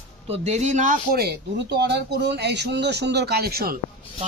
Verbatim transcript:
তো দেরি না করে দ্রুত অর্ডার করুন এই সুন্দর সুন্দর কালেকশন।